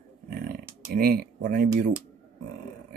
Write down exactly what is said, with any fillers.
Nah, ini warnanya biru.